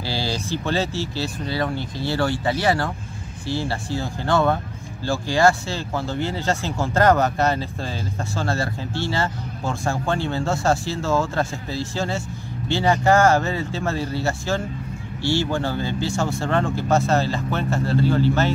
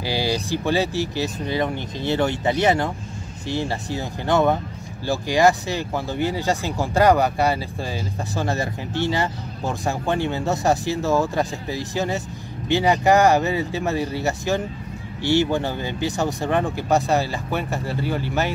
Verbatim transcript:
Eh, Cipoletti, que es un, era un ingeniero italiano, ¿sí? Nacido en Génova, lo que hace cuando viene, ya se encontraba acá en, este, en esta zona de Argentina, por San Juan y Mendoza, haciendo otras expediciones, viene acá a ver el tema de irrigación y bueno, empieza a observar lo que pasa en las cuencas del río Limay.